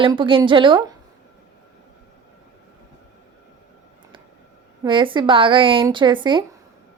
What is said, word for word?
తాలింపు గింజలు వేసి బాగా వేయించేసి